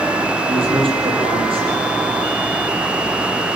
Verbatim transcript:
nos meus compromissos.